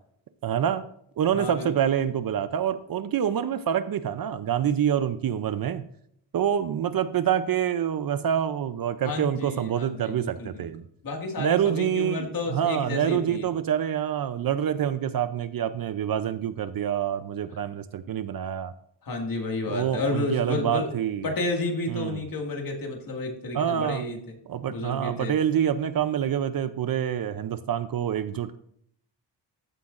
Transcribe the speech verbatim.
है ना? उन्होंने हाँ सबसे बिल्कुल। पहले इनको बुलाया था, और उनकी उम्र में फर्क भी था ना, गांधी जी और उनकी उम्र में। तो मतलब पिता के वैसा हाँ करके जी, उनको हाँ संबोधित कर जी, भी सकते थे। बिल्कुल। बाकी सारे नेहरू जी, सभी की उम्र तो एक हाँ जैसी नेहरू जी थी। तो बेचारे यहाँ लड़ रहे थे उनके सामने कि आपने विभाजन क्यों कर दिया और मुझे प्राइम मिनिस्टर क्यों नहीं बनाया। हाँ जी, वही तो बात वो है। और उनकी अलग ब- बात थी। ब- पटेल जी भी तो उन्हीं हम्म। के उम्र के थे, मतलब एक तरीके से बड़े ही हाँ थे, और पट, बुजुर्ग हाँ ही थे। पटेल जी अपने काम में लगे हुए थे, पूरे हिंदुस्तान को एकजुट